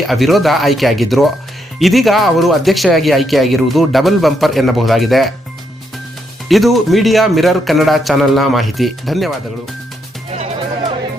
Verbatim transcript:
ಅವಿರೋಧ ಆಯ್ಕೆಯಾಗಿದ್ದರು. ಇದೀಗ ಅವರು ಅಧ್ಯಕ್ಷೆಯಾಗಿ ಆಯ್ಕೆಯಾಗಿರುವುದು ಡಬಲ್ ಬಂಪರ್ ಎನ್ನಬಹುದಾಗಿದೆ. ಇದು ಮೀಡಿಯಾ ಮಿರರ್ ಕನ್ನಡ ಚಾನೆಲ್ನ ಮಾಹಿತಿ. ಧನ್ಯವಾದಗಳು.